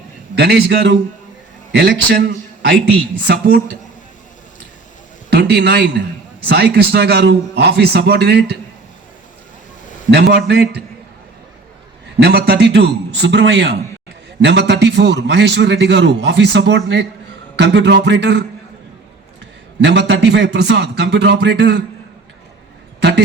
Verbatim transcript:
గణేష్ గారు election IT support twenty nine, Sai Krishna గారు office subordinate నెంబర్డినేట్ number thirty two Subrahmanya, number thirty four Maheshwar Reddy గారు office subordinate computer operator, number thirty five Prasad computer operator,